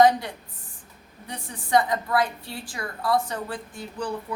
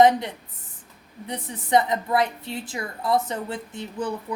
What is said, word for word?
abundance. This is a bright future also with the Wheel of Fortune.